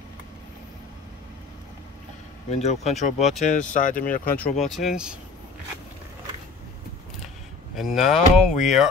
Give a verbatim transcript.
window control buttons, side mirror control buttons. And now we are